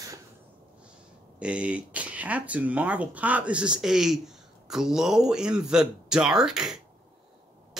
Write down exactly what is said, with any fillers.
a Captain Marvel pop. This is a glow in the dark